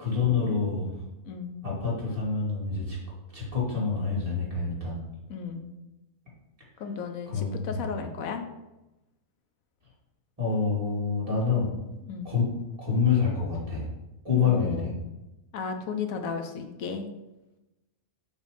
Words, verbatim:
그 돈으로 음, 아파트 사면은 이제 집, 집 걱정은 안 해도 되니까 일단. 음. 그럼 너는 집부터 그럼 사러 갈 거야? 어 나는 음. 건, 건물 살 것 같아. 꼬마 빌딩. 어, 아, 돈이 더 나올 수 있게.